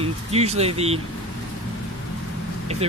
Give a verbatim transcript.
Usually the